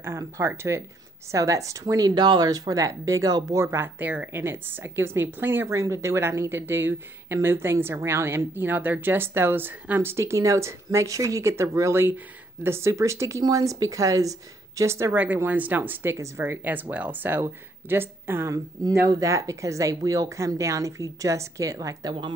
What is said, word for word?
um, part to it. So that's twenty dollars for that big old board right there. And it's, it gives me plenty of room to do what I need to do and move things around. And, you know, they're just those um, sticky notes. Make sure you get the really, the super sticky ones, because just the regular ones don't stick as very as well. So just um, know that, because they will come down if you just get like the Walmart